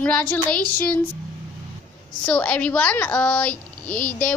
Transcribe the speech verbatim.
Congratulations. So everyone, uh, there